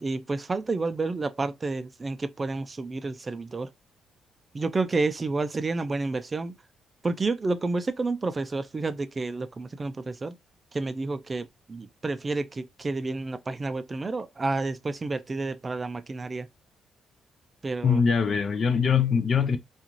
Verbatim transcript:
Y pues falta igual ver la parte en que podemos subir el servidor. Yo creo que es igual, sería una buena inversión. Porque yo lo conversé con un profesor, fíjate que lo conversé con un profesor que me dijo que prefiere que quede bien una página web primero a después invertir de- para la maquinaria. Pero Mm, Ya veo, yo, yo, yo no tenía